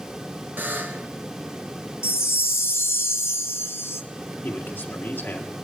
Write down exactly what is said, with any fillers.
He would kiss Marie's hand.